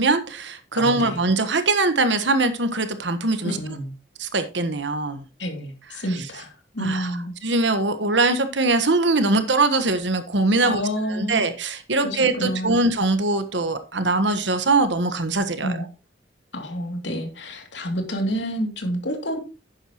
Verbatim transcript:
면 아 그런 걸 네. 먼저 확인한 다음에 사면 좀 그래도 반품이 좀 쉬울 음음. 수가 있겠네요. 네네. 맞습니다. 아 음. 요즘에 오 온라인 쇼핑의 성공률이 너무 떨어져서 요즘에 고민하고 어 있었는데 이렇게 또 그러셨구나. 좋은 정보 또 아 나눠 주셔서 너무 감사드려요. 음. 어 네. 다음부터는 좀 꼼꼼